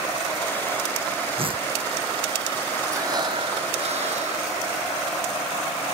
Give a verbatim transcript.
(no speech)